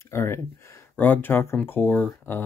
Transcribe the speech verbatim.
All right, Rog Chakram Core. Uh,